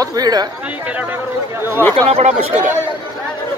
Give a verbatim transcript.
बहुत भीड़ है, निकलना बड़ा मुश्किल है।